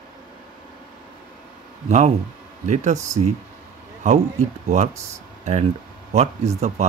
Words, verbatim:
Now let us see how it works and what is the purpose